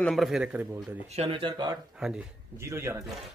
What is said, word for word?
Number फिर एक बार बोल दो जी। छियानवे चार काठ हाँ जी जीरो ग्यारह